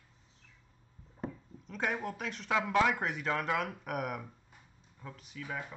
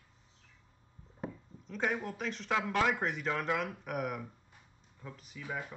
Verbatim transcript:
Okay, well, thanks for stopping by, Crazy Don Don. Uh, hope to see you back on.